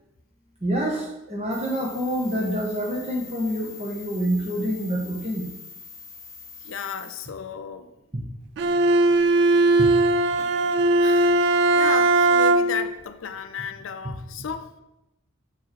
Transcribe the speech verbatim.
Yes, imagine a home that does everything from you for you, including the cooking. Yeah, so yeah, so maybe that's the plan. And uh, so